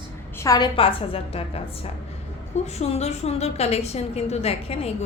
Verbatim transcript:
সাড়ে পাঁচ হাজার টাকা। আচ্ছা, খুব সুন্দর সুন্দর কালেকশন কিন্তু দেখেন এগুলো।